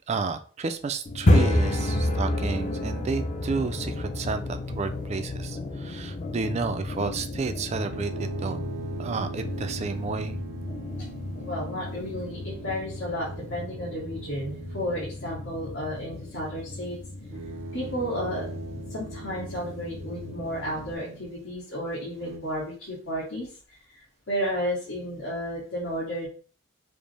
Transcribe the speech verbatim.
Uh, Christmas trees, stockings, and they do Secret Santa at workplaces. Do you know if all states celebrate it though? Uh, it the same way? Well, not really. It varies a lot depending on the region. For example, uh, in the southern states, people uh, sometimes celebrate with more outdoor activities or even barbecue parties, whereas in uh, the northern